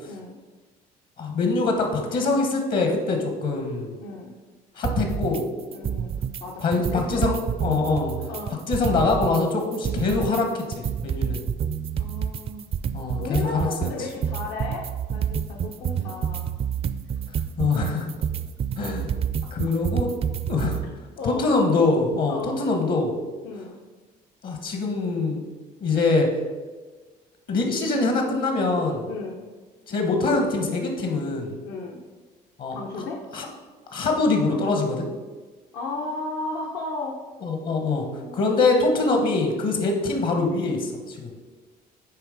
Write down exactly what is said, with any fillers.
음. 아, 맨유가 딱 박지성 했을 때 그때 조금 음. 핫했고 음. 아, 박, 박지성 어, 어. 어. 박지성 나가고 나서 조금씩 계속 하락했지 맨유는. 어, 어 계속 하락했지. 왜 이렇게 잘해? 나 진짜 너무 잘하. 어. 그러고 어. 토트넘도 어 토트넘도 음. 아 지금 이제 리, 시즌이 하나 끝나면 음. 제일 못하는 팀 세 개 팀은 음. 어, 하, 하부 리그로 떨어지거든. 아, 어, 어, 어. 그런데 토트넘이 그 세 팀 바로 위에 있어 지금.